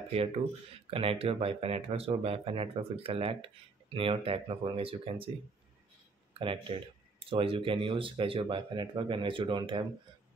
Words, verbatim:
here to connect your Wi-Fi network. So Wi-Fi network will connect in your Tecno phone, as you can see, connected. So as you can use guys your Wi-Fi network, and as you don't have